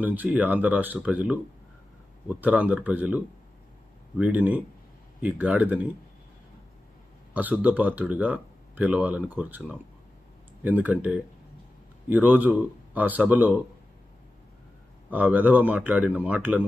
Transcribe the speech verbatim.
నుంచి ఆంధ్ర రాష్ట్ర ప్రజలు, ఉత్తరాంధ్ర ప్రజలు వీడిని, ఈ గాడిదని అశుద్ధపాత్రుడిగా పిలవాలని కోరుచున్నాం. ఎందుకంటే ఈరోజు ఆ సభలో ఆ వెధవ మాట్లాడిన మాటలను